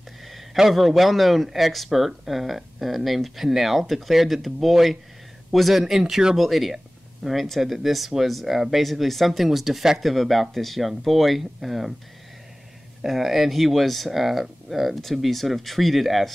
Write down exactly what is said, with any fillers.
However, a well-known expert uh, uh, named Pinnell declared that the boy was an incurable idiot. All right, said that this was uh, basically something was defective about this young boy, um, uh, and he was uh, uh, to be sort of treated as